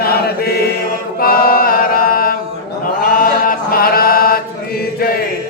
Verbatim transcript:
ज्ञानदेव तुकाराम महाराज महाराज की जय।